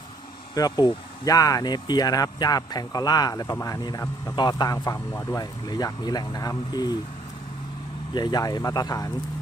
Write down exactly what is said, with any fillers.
เพื่อปลูกหญ้าเนเปียนะครับหญ้าแพงกอล่าอะไรประมาณนี้นะครับแล้วก็สร้างฟาร์มวัวด้วยหรืออยากมีแหล่งน้ำที่ใหญ่ๆมาตรฐาน